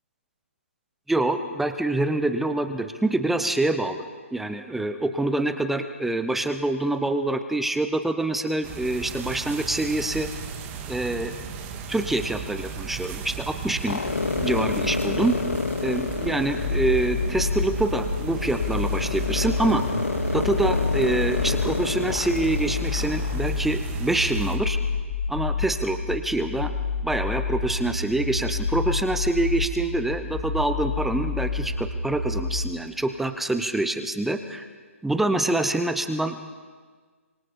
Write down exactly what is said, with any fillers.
Yo, belki üzerinde bile olabilir. Çünkü biraz şeye bağlı. Yani e, o konuda ne kadar e, başarılı olduğuna bağlı olarak değişiyor. Data'da mesela e, işte başlangıç seviyesi e, Türkiye fiyatlarıyla konuşuyorum. İşte altmış bin civarı bir iş buldum. E, yani e, testerlıkta da bu fiyatlarla başlayabilirsin ama datada e, işte profesyonel seviyeye geçmek senin belki beş yılını alır. Ama testerlıkta iki yılda baya baya profesyonel seviyeye geçersin. Profesyonel seviyeye geçtiğinde de datada aldığın paranın belki iki katı para kazanırsın yani. Çok daha kısa bir süre içerisinde. Bu da mesela senin açısından